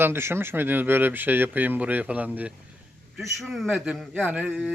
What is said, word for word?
Düşünmüş müydünüz böyle bir şey yapayım burayı falan diye? Düşünmedim yani.